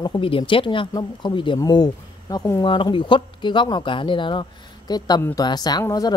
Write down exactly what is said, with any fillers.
nó không bị điểm chết nhá, nó không bị điểm mù, nó không nó không bị khuất cái góc nào cả, nên là nó cái tầm tỏa sáng nó rất là